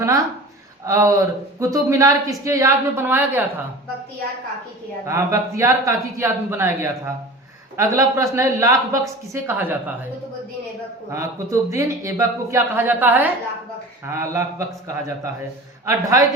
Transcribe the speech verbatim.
ना। और कुतुब मीनार किसके याद में बनवाया गया था? बख्तियार काकी की याद में। हाँ, बख्तियार काकी की याद में बनाया गया था। अगला प्रश्न है, लाख बख्श किसे कहा जाता है? कुतुबुद्दीन ऐबक को। हाँ, कुतुबुद्दीन ऐबक को क्या कहा जाता है? लाख बख्श। हाँ, लाख बख्श कहा जाता है। अढ़ाई